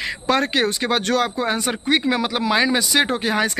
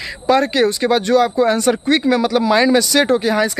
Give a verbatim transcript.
पढ़ के उसके बाद जो आपको आंसर क्विक में मतलब माइंड में सेट हो कि हाँ इसका